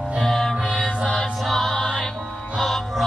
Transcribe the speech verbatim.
There is a time